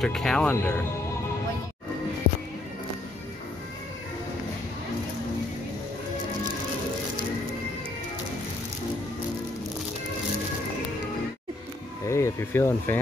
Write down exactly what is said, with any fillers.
Your calendar. Hey, if you're feeling fancy.